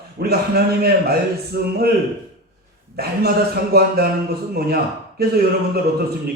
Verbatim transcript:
우리가 하나님의 말씀을 날마다 상고한다는 것은 뭐냐? 그래서 여러분들 어떻습니까?